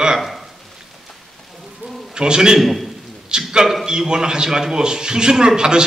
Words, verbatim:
교수님 즉각 입원하셔가지고 수술을 받으시